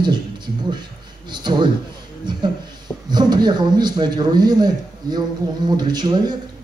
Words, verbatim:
Тимур, стой. Он приехал в Минск на эти руины, и он был мудрый человек.